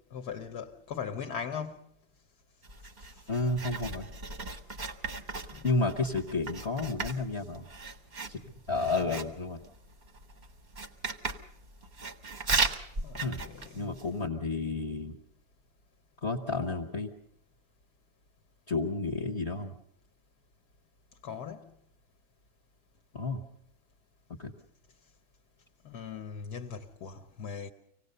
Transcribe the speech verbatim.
Không phải Lê Lợi, có phải là Nguyễn Ánh không? À, không không phải. Nhưng mà cái sự kiện có Nguyễn Ánh tham gia vào. Ờ ừ, ừ, đúng rồi. Nhưng mà của mình thì có tạo nên một cái chủ nghĩa gì đó không? Có đấy. Ồ, oh, ok. Uhm, nhân vật của mình